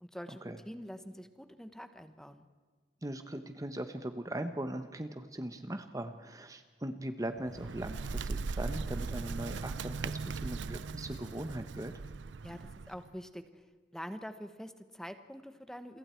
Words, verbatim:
Und solche Okay. Routinen lassen sich gut in den Tag einbauen. Ja, das könnt die können Sie auf jeden Fall gut einbauen und klingt auch ziemlich machbar. Und wie bleibt man jetzt auch langfristig dran, damit eine neue Achtsamkeitsroutine wirklich zur Gewohnheit wird? Ja, das ist auch wichtig. Plane dafür feste Zeitpunkte für deine